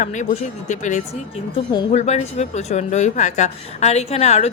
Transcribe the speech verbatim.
সামনে বসে দিতে পেরেছি, কিন্তু মঙ্গলবার হিসেবে প্রচণ্ডই ফাঁকা। আর এখানে আরও